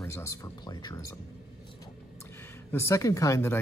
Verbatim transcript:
us for plagiarism. The second kind that I